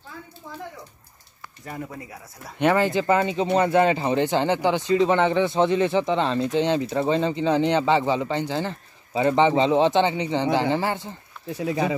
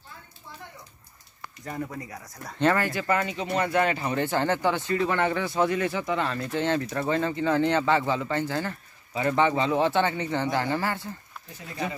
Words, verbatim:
जानु पनि गाह्रो छ ल। यहाँ माथि चाहिँ पानीको मुहान जाने ठाउँ रहेछ हैन, तर सिडी बनाएको सजिलै छ। तर हामी चाहिँ यहाँ भित्र गएनौँ किनभने यहाँ बाघ भालु पाइन्छ हैन। भरे बाघ भालु अचानक निक्ल्यो भने त हामीलाई मार्छ, त्यसैले गाह्रो